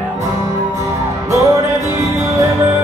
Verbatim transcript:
Lord, have you ever